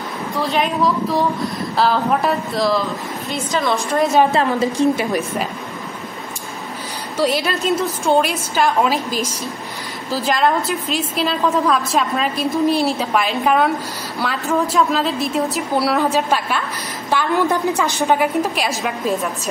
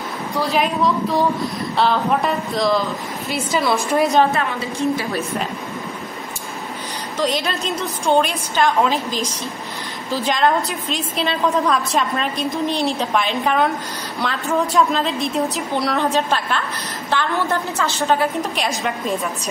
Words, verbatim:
তো যাই হোক, তো হঠাৎ ফ্রিজটা নষ্ট হয়ে যাওয়াতে আমাদের কিনতে হয়েছে। তো এটার কিন্তু স্টোরেজটা অনেক বেশি। তো যারা হচ্ছে ফ্রিজ কেনার কথা ভাবছে আপনারা কিন্তু নিয়ে নিতে পারেন, কারণ মাত্র হচ্ছে আপনাদের দিতে হচ্ছে পনেরো হাজার টাকা, তার মধ্যে আপনি চারশো টাকা কিন্তু ক্যাশব্যাক পেয়ে যাচ্ছেন।